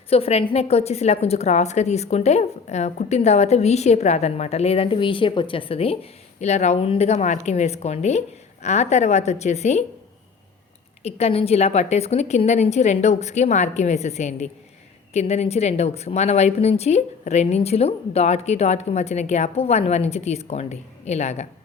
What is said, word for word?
So front neck వచ్చేసి ఇలా కొంచెం క్రాస్గా తీసుకుంటే కుట్టిన తర్వాత వీ షేప్ రాదనమాట, లేదంటే వీ షేప్ వచ్చేస్తుంది. ఇలా రౌండ్గా మార్కింగ్ వేసుకోండి. ఆ తర్వాత వచ్చేసి ఇక్కడ నుంచి ఇలా పట్టేసుకుని కింద నుంచి రెండో ఉక్స్కి మార్కింగ్ వేసేసేయండి. కింద నుంచి రెండో ఉక్స్ మన వైపు నుంచి రెండించులు, డాట్కి డాట్కి మధ్యన గ్యాప్ వన్ వన్ ఇంచ్ తీసుకోండి ఇలాగా.